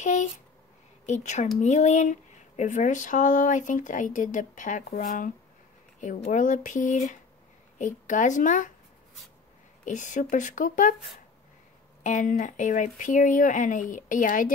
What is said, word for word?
Okay, a Charmeleon, reverse holo. I think I did the pack wrong. A Whirlipede, a Guzma, a Super Scoop Up, and a Rhyperior, and a, yeah, I did